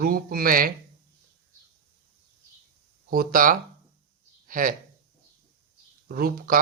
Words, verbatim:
रूप में होता है। रूप का